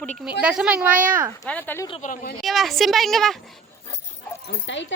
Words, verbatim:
பிடிக்குமே. தர்ஷமா இங்க வாயா. வேற தள்ளி விட்டுற போறாங்க. இங்க வா சிம்பா இங்க வா. டைட்டா